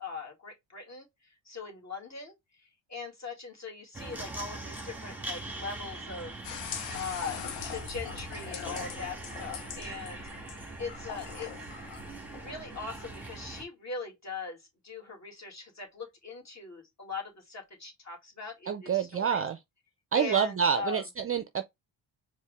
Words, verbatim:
uh, Great Britain, so in London and such, and so you see, like, all of these different, like, levels of, uh, the gentry and all of that stuff, and it's, uh, it's really awesome because she really does do her research, 'cause I've looked into a lot of the stuff that she talks about Oh, in these good, stories, yeah. I love and, that when it's um setting in a